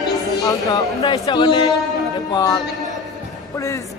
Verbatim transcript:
Angka Indonesia ini Nepal. Please